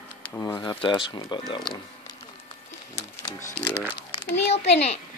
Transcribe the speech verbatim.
I'm gonna have to ask him about that one. You can see that. Let me open it.